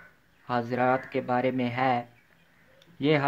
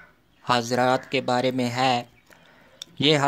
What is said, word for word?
हाज़रात के बारे में है। ये